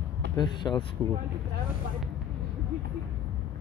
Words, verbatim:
Fechar as curvas.